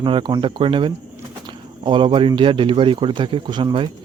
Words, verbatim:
আপনারা কন্ট্যাক্ট করে নেবেন। অল ওভার ইন্ডিয়া ডেলিভারি করে থাকে কুষাণ ভাই।